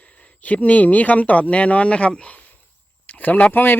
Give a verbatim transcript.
คลิปนี้มีคำตอบแน่นอนนะครับสำหรับพ่อแม่